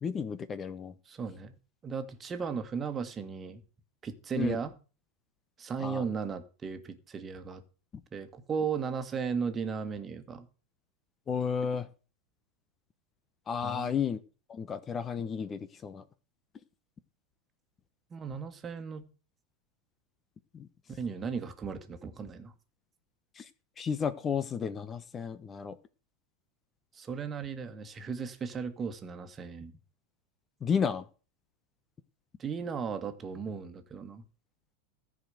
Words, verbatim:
ウェディングって書いてあるもそうね。で、あと千葉の船橋にピッツェん。うん。リアさんよんあ、ななっていうピッツェリアがあって、ここななせんえんのディナーメニューが、おー。ああ、いいね。なんか、テラハニギリ出てきそうな。もうななせんえんのメニュー何が含まれてるのか分かんないな。ピザコースでななせん、なんやろ。それなりだよね。シェフズスペシャルコースななせんえん。ディナーディナーだと思うんだけどな。